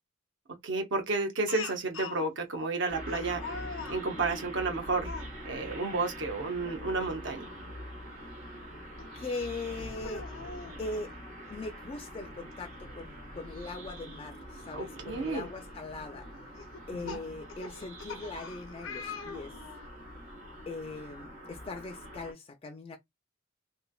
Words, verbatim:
Okey, ¿por qué? ¿Qué sensación te provoca como ir a la playa en comparación con a lo mejor, eh, un bosque o un una montaña? Que, eh, me gusta el contacto con con el agua de mar, ¿sabes? Con el Okey. agua salada, eh, el sentir la arena en los pies, em, estar descalza, camina